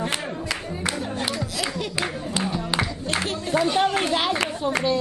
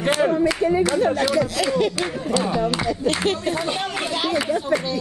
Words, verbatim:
Cantamos gallo sobre